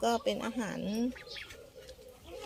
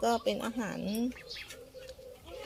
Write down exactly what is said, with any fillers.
ก็เป็นอาหาร